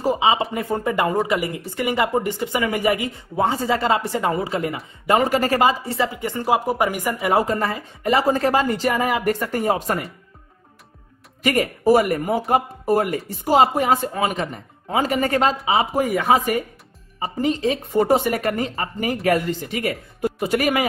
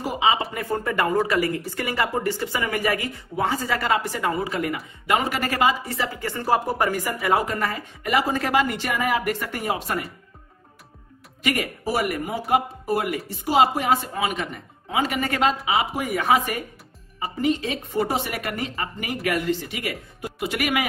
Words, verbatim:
को आप अपने फोन पे डाउनलोड कर लेंगे। इसकी लिंक आपको डिस्क्रिप्शन में मिल जाएगी, वहां से जाकर आप इसे डाउनलोड कर लेना। डाउनलोड करने के बाद इस एप्लीकेशन को आपको परमिशन अलाउ करना है। अलाउ करने के बाद नीचे आना है, आप देख सकते हैं ये ऑप्शन है, ठीक है, ओवरले, मॉकअप ओवरले, इसको आपको यहां से ऑन करना है। ऑन करने के बाद आपको यहां से अपनी एक फोटो सिलेक्ट करनी अपनी गैलरी से, ठीक है। तो, तो चलिए मैं